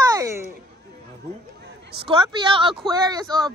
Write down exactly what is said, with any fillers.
Scorpio, Aquarius, or